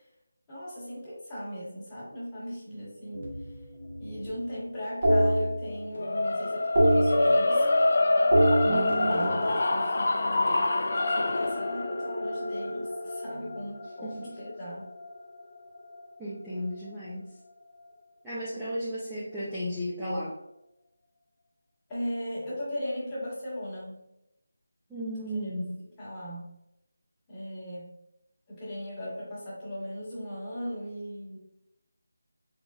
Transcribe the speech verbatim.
Nossa, sem pensar mesmo, sabe, na família, assim. E de um tempo pra cá eu tenho, não sei se é porque eu tenho sobrinhos, eu fico pensando, eu tô longe deles, sabe, com um pouco de perdão. Entendo demais. Ah, mas pra onde você pretende ir pra lá? É, eu tô querendo ir pra Barcelona, tô querendo Hum, ficar lá. É, tô querendo ir agora pra passar pelo menos um ano e